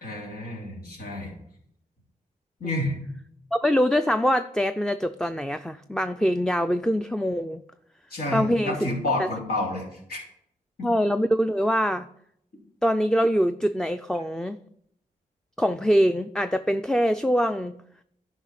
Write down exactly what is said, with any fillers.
อ่าใช่เนี่ยอืมเราไม่รู้ด้วยซ้ำว่าแจ๊สมันจะจบตอนไหนอะค่ะบางเพลงยาวเป็นครึ่งชั่วโมงใช่บางเพลงสิบนับเสียงปอดนาทีคนเป่าเลยใช่เราไม่รู้เลยว่าตอนนี้เราอยู่จุดไหนของของเพลงอาจจะเป็นแค่ช่วง